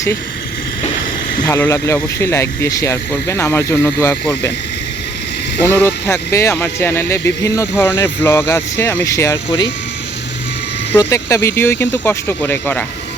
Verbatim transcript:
ভালো লাগলে অবশ্যই লাইক দিয়ে শেয়ার করবেন, আমার জন্য দোয়া করবেন। অনুরোধ থাকবে, আমার চ্যানেলে বিভিন্ন ধরনের ভ্লগ আছে, আমি শেয়ার করি। প্রত্যেকটা ভিডিওই কিন্তু কষ্ট করে করা।